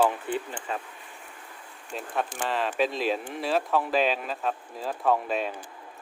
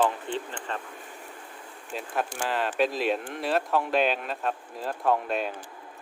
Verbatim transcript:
ทองทิพย์นะครับเหรียญถัดมาเป็นเหรียญเนื้อทองแดงนะครับเนื้อทองแดง